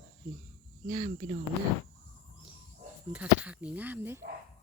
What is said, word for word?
งามพี่น้องงามมันคักๆนี่งามเด้